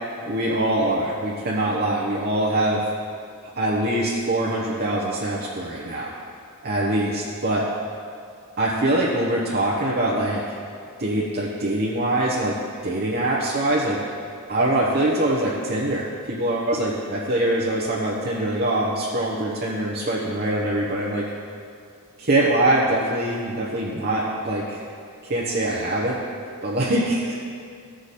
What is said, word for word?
We all are. We cannot lie. We all have at least four hundred thousand snaps right now. At least. But I feel like when we're talking about like date, like dating wise, like dating apps wise, like I don't know, I feel like it's always like Tinder. People are always like, I feel like everybody's always talking about Tinder, like, oh, I'm scrolling through Tinder, I'm swiping right on everybody. I'm like, can't lie, definitely, definitely not, like, can't say I haven't, but like,